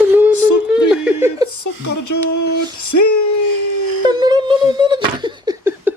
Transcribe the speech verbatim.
Sukrit, sukkarjot, si.